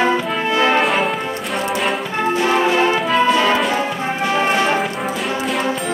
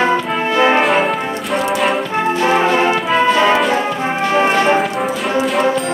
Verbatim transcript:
(no speech)